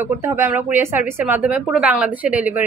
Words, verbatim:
করতে হবে আমরা কুরিয়ার সার্ভিসের মাধ্যমে পুরো বাংলাদেশে ডেলিভারি